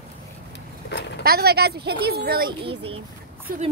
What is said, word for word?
By the way, guys, we hit these really easy. So